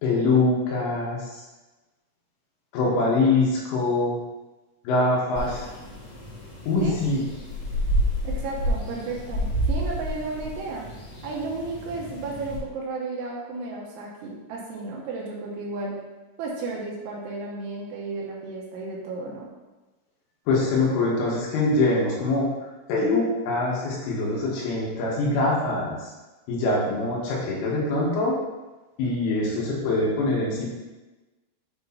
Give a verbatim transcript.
pelucas, ropa disco, gafas. Uy, Sí, sí. exacto, perfecto. Sí, me parece una buena idea. Ahí lo único es, va a ser un poco raro ir a comer a Osaki, así, ¿no? Pero yo creo que igual, pues chévere, es parte del ambiente y de la fiesta y de todo, ¿no? Pues se me ocurre entonces que llevemos como pelucas, estilo los ochentas y gafas. Y ya como chaquetas de pronto. Y eso se puede poner encima.